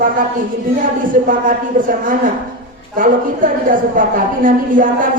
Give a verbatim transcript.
Sepakati, intinya disepakati bersama anak. Kalau kita tidak sepakati, nanti dia akan